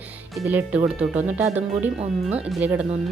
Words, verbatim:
ഇതിലിട്ട് കൊടുത്തു കേട്ടോ. എന്നിട്ട് അതും കൂടി ഒന്ന് ഇതിൽ കിടന്നൊന്ന്